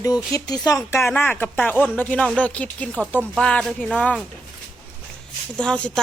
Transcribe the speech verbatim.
ดูคลิปที่ซ่องกาหน้ากับตาอ้นเด้อพี่น้องเด้อคลิปกินข้าวต้มปลาเด้อพี่น้องเฮาสิ